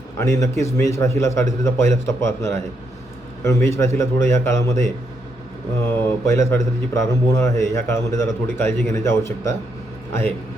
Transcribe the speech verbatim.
आणि नक्कीच मेष राशीला साडेसातीचा पहिलाच टप्पा असणार आहे. त्यामुळे मेष राशीला थोडं या काळामध्ये पहिल्या साडेसातीची प्रारंभ होणार आहे. ह्या काळामध्ये जरा थोडी काळजी घेण्याची आवश्यकता आहे.